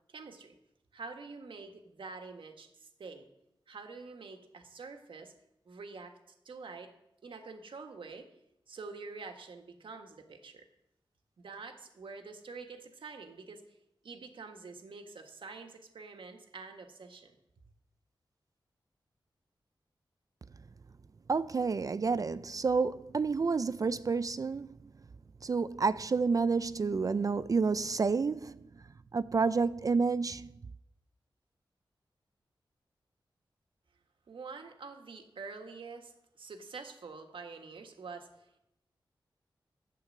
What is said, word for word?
chemistry. How do you make that image stay? How do you make a surface react to light in a controlled way so the reaction becomes the picture? That's where the story gets exciting, because it becomes this mix of science experiments and obsession. Okay, I get it. So, I mean, who was the first person to actually manage to, uh, know, you know, save a project image? One of the earliest successful pioneers was